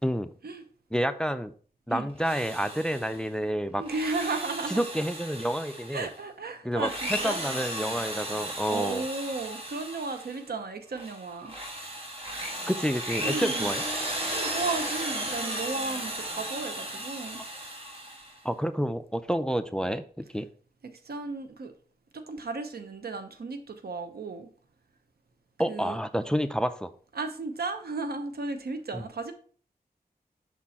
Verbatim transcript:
음. 이게 약간 음. 남자의 아드레날린을 막 치솟게 해 주는 영화이긴 해. 근데 막 새땀 나는 영화이라서 어. 오 그런 영화 재밌잖아 액션 영화. 그치, 그치. 액션 좋아해? 좋아하지. 난 영화 이제 다 좋아해 가지고. 아 그래? 그럼 어떤 거 좋아해? 특히? 액션 그 쪼끔 다를 수 있는데 난 존 윅도 좋아하고 어 그 아 나 존 윅 다 봤어. 아 진짜? 존 윅 재밌지 않아? 음. 다시